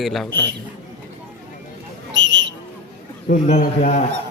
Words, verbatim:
लावतात. सुंदर अशा